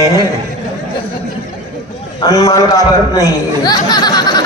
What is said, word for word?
अनुमान का नहीं